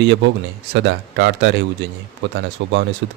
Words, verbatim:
પ્રિય ભોગને સદા ટાળતા રહેવું જોઈએ. પોતાના સ્વભાવને સુધારવા